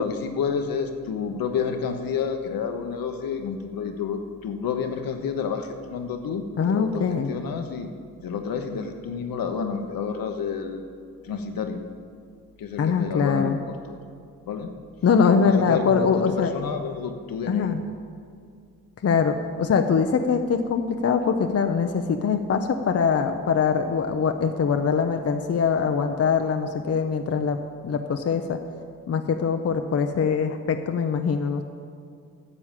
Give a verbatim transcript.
Lo que sí puedes es tu propia mercancía, crear un negocio y con tu, tu, tu propia mercancía te la vas gestionando tú, ah, okay. Lo gestionas y te lo traes y te haces tú mismo la aduana, te ahorras el transitario, que es el ah, que te claro. la importa, ¿vale? No, no, es verdad. Por, o, o sea, persona, tu ajá. Claro, o sea, tú dices que, que es complicado porque, claro, necesitas espacio para, para este, guardar la mercancía, aguantarla, no sé qué, mientras la, la procesas, más que todo por, por ese aspecto me imagino, ¿no?